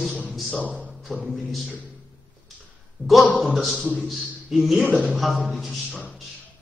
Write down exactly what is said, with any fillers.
on himself for the ministry. God understood this. He knew that you have a little strength.